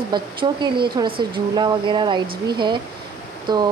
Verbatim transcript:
बच्चों के लिए थोड़ा सा झूला वगैरह राइड्स भी है, तो